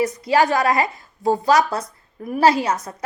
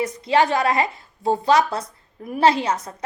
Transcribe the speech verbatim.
किया जा रहा है वो वापस नहीं आ सकता।